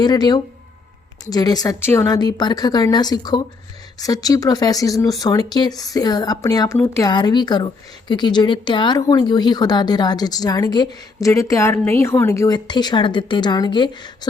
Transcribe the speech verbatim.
ਫਿਰ ਰਹੋ ਜਿਹੜੇ ਸੱਚੇ ਉਹਨਾਂ ਦੀ ਪਰਖ ਕਰਨਾ ਸਿੱਖੋ। ਸੱਚੀ ਪ੍ਰੋਫੈਸਿਸ ਨੂੰ ਸੁਣ ਕੇ ਆਪਣੇ ਆਪ ਨੂੰ ਤਿਆਰ ਵੀ ਕਰੋ, ਕਿਉਂਕਿ ਜਿਹੜੇ ਤਿਆਰ ਹੋਣਗੇ ਉਹੀ ਖੁਦਾ ਦੇ ਰਾਜ 'ਚ ਜਾਣਗੇ, ਜਿਹੜੇ ਤਿਆਰ ਨਹੀਂ ਹੋਣਗੇ ਉਹ ਇੱਥੇ ਛੱਡ ਦਿੱਤੇ ਜਾਣਗੇ। ਸੋ